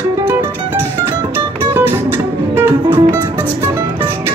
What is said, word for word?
(no speech)